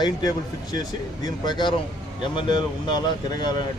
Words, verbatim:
time table fix చేసి దీని ప్రకారం ఎమ్మెల్యేలు ఉండాలా తిరగాలనే